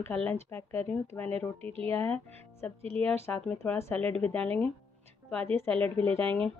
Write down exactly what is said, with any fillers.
का lunch pack कर रही हूँ। तो मैंने रोटी लिया है, सब्ज़ी लिया और साथ में थोड़ा सैलेड भी डालेंगे। तो आज ये सैलेड भी ले जाएंगे।